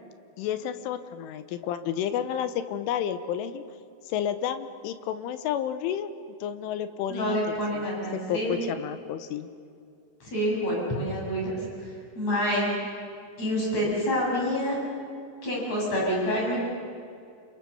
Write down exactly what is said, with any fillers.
Y esa es otra, mae, que cuando llegan a la secundaria y al colegio, se las dan y como es aburrido, entonces no le ponen No le ponen atención a ese atención. poco Sí, chamaco, sí. sí, puñas luisas. Mae, ¿y usted sabía que en Costa Rica hay